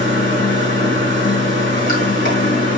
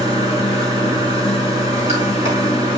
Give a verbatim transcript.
(no speech)